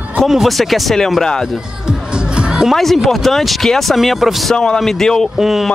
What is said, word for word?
Como você quer ser lembrado? O mais importante é que essa minha profissão, ela me deu uma